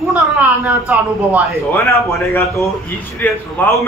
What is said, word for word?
पूर्ण राहण्याचा अनुभव आहे। सोना बनेगा तो ईश्वरीय स्वभाव